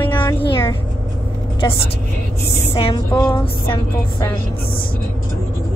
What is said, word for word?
going on here? Just simple, simple friends.